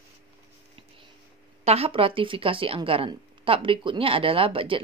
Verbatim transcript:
tahap ratifikasi anggaran. Tahap berikutnya adalah bajet